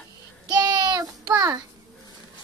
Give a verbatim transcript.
Kepa.